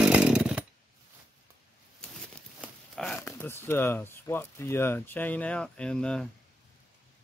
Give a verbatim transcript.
Alright, let's uh, swap the uh, chain out and uh,